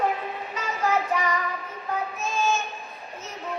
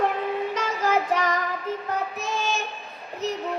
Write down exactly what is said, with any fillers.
गजाधिपते